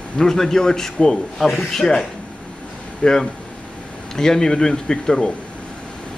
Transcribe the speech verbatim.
Нужно делать школу, обучать. Я имею в виду инспекторов.